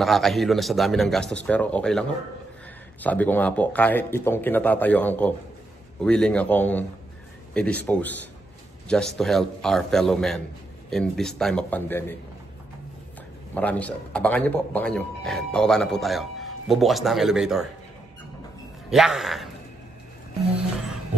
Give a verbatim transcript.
Nakakahilo na sa dami ng gastos pero okay lang ho. Sabi ko nga po, kahit itong kinatatayuan ko, willing akong i-dispose just to help our fellow men in this time of pandemic. Maraming sa... Abangan nyo po, abangan nyo. Ayan, bababa na po tayo. Bubukas na ang elevator. Yan!